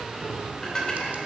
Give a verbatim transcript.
(no speech)